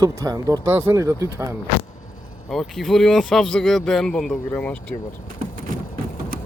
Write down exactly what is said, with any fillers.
খুব থান দরতা আছেন এটা তুই থান আবার কি পরিমাণ সাফ করে দেন বন্ধ করে মাছটি এবার